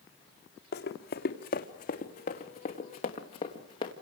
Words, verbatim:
(no speech)